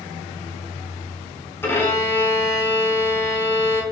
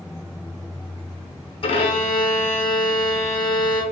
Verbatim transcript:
(no speech)